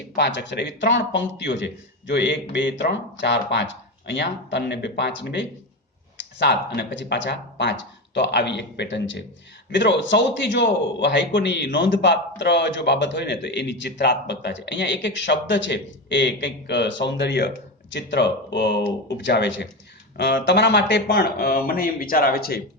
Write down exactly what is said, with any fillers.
પાંચ અક્ષર એવી ત્રણ પંક્તિઓ છે જો એક બે ત્રણ ચાર પાંચ અહીંયા ત્રણ ને બે પાંચ ને બે સાત અને પછી પાછા પાંચ તો આવી એક પેટર્ન છે મિત્રો સૌથી જો હાઇકુની નોંધપાત્ર જો બાબત હોય ને તો એની ચિત્રાત્મકતા છે અહીંયા એક એક શબ્દ છે એ કંઈક સૌંદર્ય ચિત્ર ઉપજાવે છે તમારા માટે પણ મને એમ વિચાર આવે છે